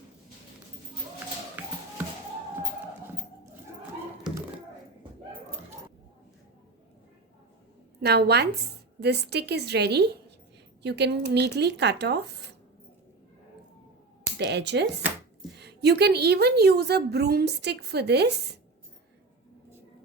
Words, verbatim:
Now once the stick is ready, you can neatly cut off the edges. You can even use a broomstick for this.